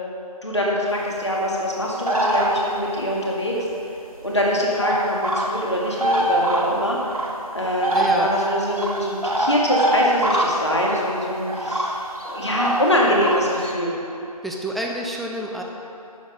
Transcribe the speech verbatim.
du dann gefragt hast, ja, was, was machst du? Ich dachte, ja, ich bin mit ihr unterwegs. Und dann nicht die Frage kam, was gut oder nicht gut oder was auch immer. Äh, ah, ja. So, so, so ein pikiertes, eifersüchtig sein, so, so ja, unangenehmes Gefühl. Bist du eigentlich schon im